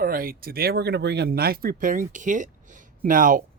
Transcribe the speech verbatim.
Alright, today we're going to bring a knife repairing kit. Now,